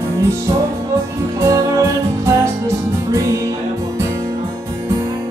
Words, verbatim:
And you're so fucking clever and classless and free.